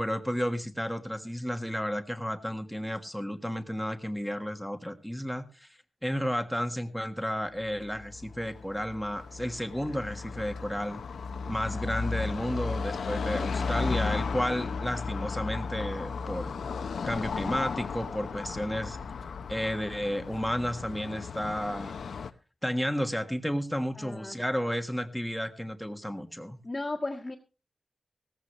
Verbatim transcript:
pero he podido visitar otras islas y la verdad que Roatán no tiene absolutamente nada que envidiarles a otras islas. En Roatán se encuentra eh, el arrecife de coral más, el segundo arrecife de coral más grande del mundo después de Australia, el cual lastimosamente por cambio climático, por cuestiones eh, de, humanas también está dañándose. ¿A ti te gusta mucho Ah, bucear o es una actividad que no te gusta mucho? no, pues